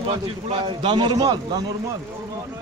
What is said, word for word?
Dar normal, dar normal.